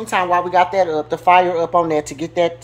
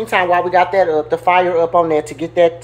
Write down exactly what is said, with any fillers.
Time while we got that up, the fire up on there to get that